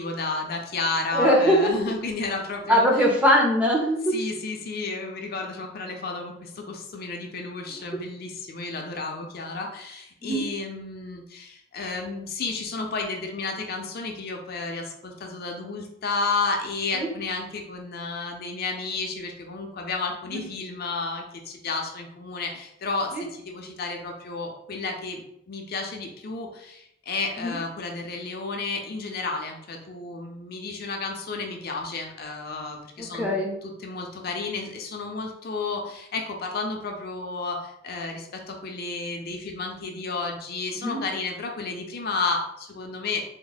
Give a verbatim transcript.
Da da Chiara, ehm, quindi era proprio Ah, proprio fan? sì, sì, sì, mi ricordo c'ho ancora le foto con questo costumino di peluche bellissimo, io l'adoravo Chiara. Ehm, ehm, sì, ci sono poi determinate canzoni che io poi ho riascoltato da adulta e Sì. alcune anche con dei miei amici, perché comunque abbiamo alcuni Mh. film che ci piacciono in comune, però se Sì. ti devo citare proprio quella che mi piace di più è, Mh-mh. ehm, quella del Re Leone in generale, cioè tu mi dici una canzone e mi piace, ehm, perché son Okay. tutte molto carine e sono molto ecco, parlando proprio, ehm, rispetto a quelle dei film anche di oggi, sono Mh-mh. carine, però quelle di prima secondo me